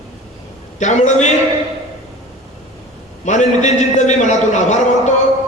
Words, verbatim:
त्यामुळे मी माननीय नितीनजींचं मी मनातून आभार मानतो.